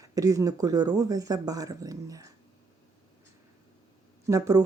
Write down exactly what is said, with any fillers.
різнокольорове забарвлення. Напруга